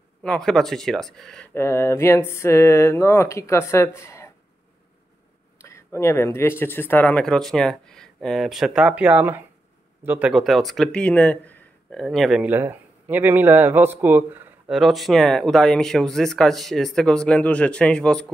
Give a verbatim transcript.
No, chyba trzeci raz. E, więc no, kilka set, no nie wiem, dwieście trzysta ramek rocznie e, przetapiam. Do tego te odsklepiny. E, nie wiem ile, nie wiem ile wosku rocznie udaje mi się uzyskać, z tego względu, że część wosku